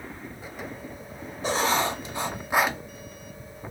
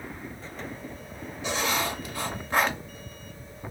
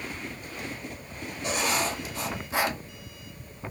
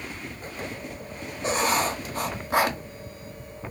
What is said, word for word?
(no speech)